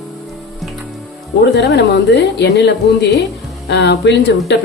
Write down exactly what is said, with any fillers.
ஒரு தடவை நம்ம வந்து எண்ணெயில பூந்தி பிழிஞ்சு விட்ட